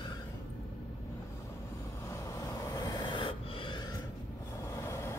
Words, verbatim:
(no speech)